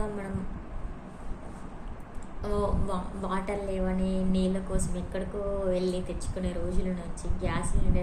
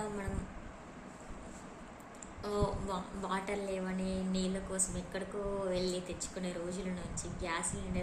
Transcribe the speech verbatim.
మనం వాటర్ లేవని నీళ్ళ కోసం ఎక్కడికో వెళ్ళి తెచ్చుకునే రోజుల నుంచి గ్యాస్ సిలిండర్